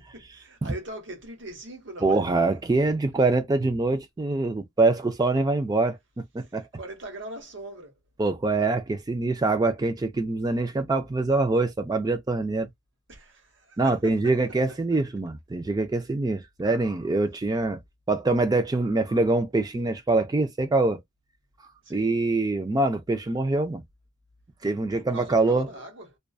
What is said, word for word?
Aí tá o quê? trinta e cinco? Não, mas Porra, aqui é de quarenta de noite, uh, parece que o sol nem vai embora. quarenta graus na sombra. Pô, qual é? Aqui é sinistro. A água quente aqui não precisa nem esquentar pra fazer o arroz, só pra abrir a torneira. Não, tem dia que aqui é sinistro, mano. Tem dia que aqui é sinistro. Sério, eu tinha. Pra ter uma ideia, tinha... um, minha filha ganhou um peixinho na escola aqui, sei, caô. Sim. E, mano, o peixe morreu, mano. Teve um dia que Por tava causa do calor. calor. na água?